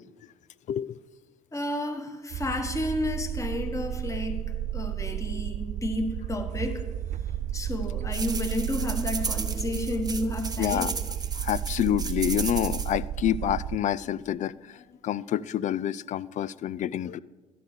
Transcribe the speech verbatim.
Uh, fashion is kind of like a very deep topic. So, are you willing to have that conversation? Do you have Yeah, time? absolutely. You know, I keep asking myself whether comfort should always come first when getting dressed.